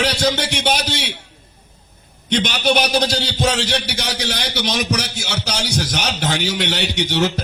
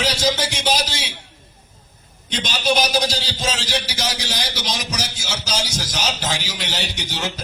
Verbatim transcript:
अचंभे की बात हुई कि बातों बातों में जब ये पूरा रिजल्ट निकाल के लाए तो मालूम पड़ा कि अड़तालीस हजार ढाणियों में लाइट की जरूरत